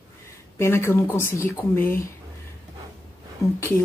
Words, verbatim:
Pena que eu não consegui comer um quilo.